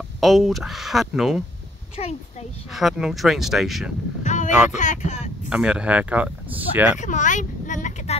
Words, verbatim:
Old Hadnall train station. Hadnall train station. Oh, we had uh, haircuts. And we had a haircut. Well, yeah. Look at mine. And then look at Dad's.